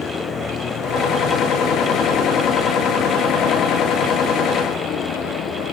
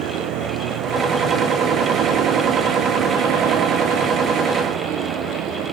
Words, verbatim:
(no speech)